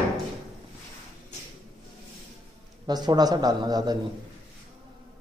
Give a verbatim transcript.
बस थोड़ा सा डालना, ज़्यादा नहीं।